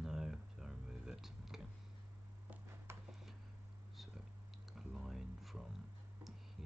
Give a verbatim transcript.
No, so I remove it. Okay. So a line from